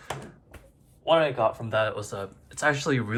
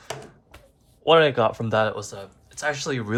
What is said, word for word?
what I got from that was that it's actually really